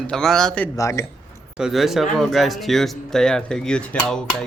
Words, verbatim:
તમારાથી જ ભાગે. તો જોઈ શકો ગાઈસ જ્યુસ તૈયાર થઈ ગયું છે આવું કાંઈ.